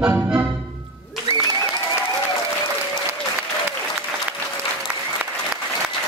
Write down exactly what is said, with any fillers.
(no speech)